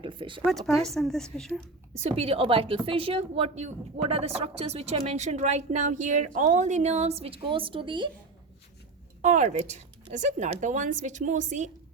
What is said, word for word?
fissure. What's okay? pus in this fissure? Superior orbital fissure. What you? What are the structures which I mentioned right now here? All the nerves which goes to the orbit. Is it not? The ones which move, see,